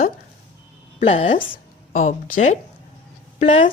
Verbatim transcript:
plus object plus